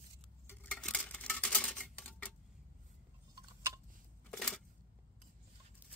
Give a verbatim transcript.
(no speech)